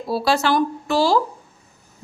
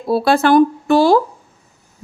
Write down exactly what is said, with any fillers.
ओ का sound to,